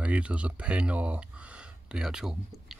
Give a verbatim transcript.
either the pen or the actual